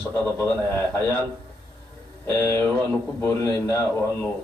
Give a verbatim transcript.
shaqada badan ay hayaan ee waanu ku boorinaynaa waanu